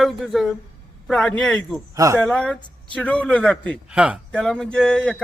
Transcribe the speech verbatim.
प्राणी आहे तो त्याला चिडवलं जाते त्याला म्हणजे